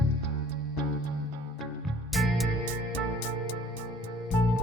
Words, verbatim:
(no speech)